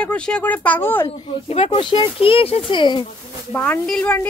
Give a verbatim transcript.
ক্রোশিয়া করে পাগল। এবার ক্রোশিয়ার কি এসেছে? Bundle bundle